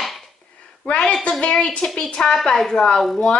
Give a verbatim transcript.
Right at the very tippy top, I draw one.